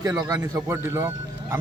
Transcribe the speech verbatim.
लोकांनी सपोर्ट दिलो.